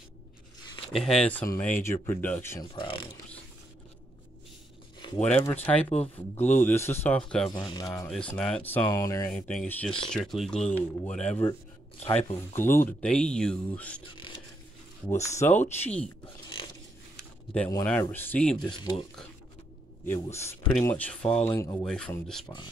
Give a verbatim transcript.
it had some major production problems. Whatever type of glue, this is soft cover. Now, it's not sewn or anything. It's just strictly glue. Whatever type of glue that they used was so cheap that when I received this book, it was pretty much falling away from the spine.